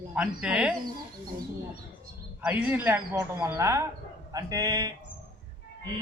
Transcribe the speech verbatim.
అంటే హైజీన్ లేకపోవటం వల్ల అంటే